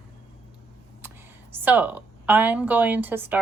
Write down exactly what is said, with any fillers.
So I'm going to start